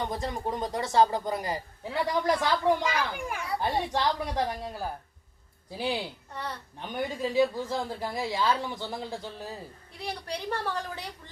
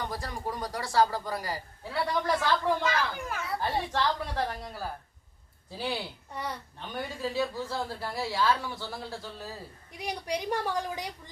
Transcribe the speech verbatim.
வச்சு நம்ம குடும்பத்தோட சாப்பிட போறோங்க. என்ன தங்கப்புல சாப்பிடுவோமா? அள்ளி சாப்பிடுங்க தா தங்கங்களா. சரி, நம்ம வீட்டுக்கு ரெண்டு பேர் புதுசா வந்திருக்காங்க. யாரு நம்ம சொந்தங்கள்ட்ட சொல்லு. இது எங்க பெரியம்மா மகளுடைய